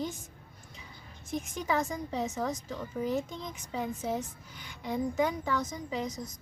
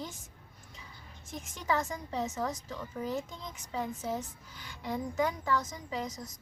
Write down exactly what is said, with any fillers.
is sixty thousand pesos to operating expenses and ten thousand pesos